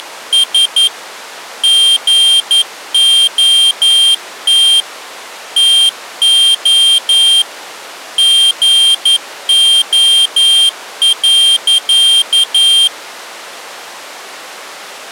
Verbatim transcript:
(no speech)